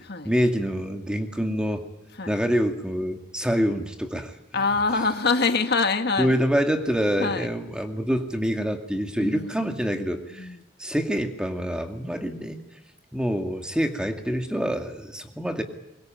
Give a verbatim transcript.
はい。明治の元勲のはい。流れを組む西園寺とか、ああ、はいはいはい。そういう名前だったら、はい。えー戻ってもいいかなっていう人いるかもしれないけど、世間一般はあんまりね、もう姓変えてる人はそこまで